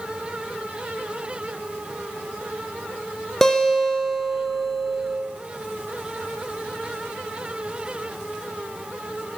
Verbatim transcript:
(no speech)